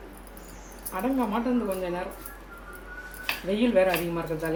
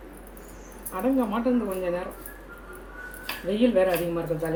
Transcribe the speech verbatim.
அடங்க மாட்டேங்குது கொஞ்ச நேரம். வெயில் வேறு அதிகமாக இருக்குது.